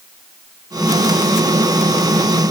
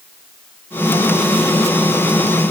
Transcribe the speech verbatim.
(no speech)